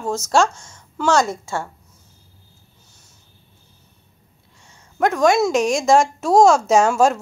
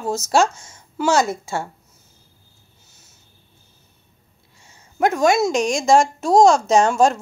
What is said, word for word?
वो उसका मालिक था। But one day the two of them were